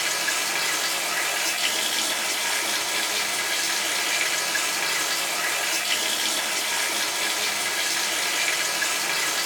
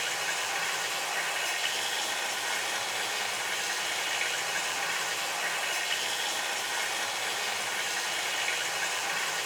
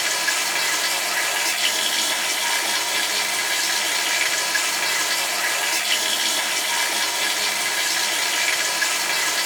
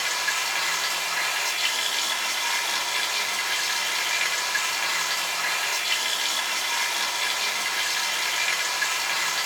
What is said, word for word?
(no speech)